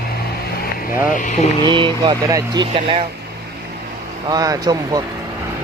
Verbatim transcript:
แล้วพรุ่งนี้ก็จะได้จี๊ดกันแล้วเพราะว่าชมพวก